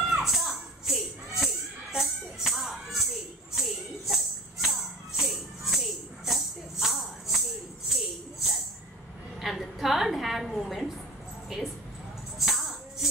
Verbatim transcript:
And the third hand movement is